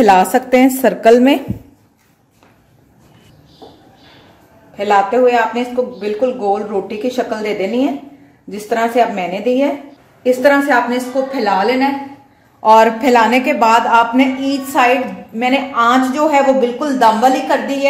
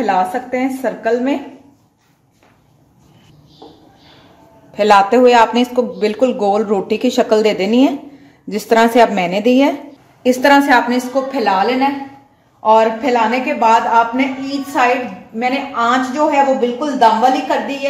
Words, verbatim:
फैला सकते हैं सर्कल में। फैलाते हुए आपने इसको बिल्कुल गोल रोटी की शक्ल दे देनी है, जिस तरह से अब मैंने दी है। इस तरह से आपने इसको फैला लेना है और फैलाने के बाद आपने ईच साइड, मैंने आंच जो है वो बिल्कुल दम वाली कर दी है।